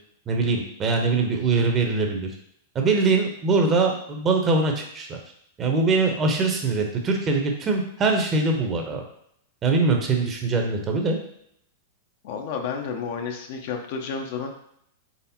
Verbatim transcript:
Ne bileyim veya ne bileyim bir uyarı verilebilir. Ya bildiğin burada balık avına çıkmışlar. Ya bu beni aşırı sinir etti. Türkiye'deki tüm her şeyde bu var abi. Ya bilmiyorum senin düşüncen ne tabii de. Vallahi ben de muayenesini ilk yaptıracağım zaman